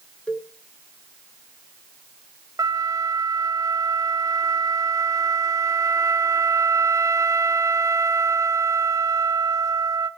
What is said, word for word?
(no speech)